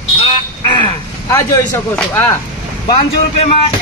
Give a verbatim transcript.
આ જોઈ શકો છો, આ પાંચસો રૂપિયામાં